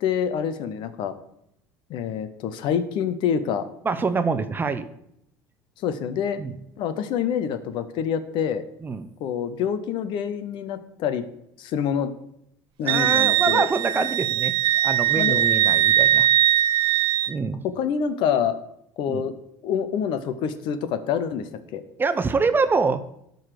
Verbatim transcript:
て、あれですよね、なんか、えっと、最近っていうか、まあ、そんなもんです。はい。そうですよ。で、うん。私のイメージだとバクテリアって、うん。こう、病気の原因になったりするもののイメージなんあー、まあまあ、ですけど、そんな感じですね。あの、目まあ、でも、に見えないみたいな。うん。他になんか、うん。こう、お主な側室とかってあるんでしたっけ？いや、まあ、それはもう、